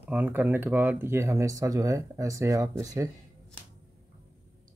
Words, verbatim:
on करने के बाद ये हमेशा जो है ऐसे आप इसे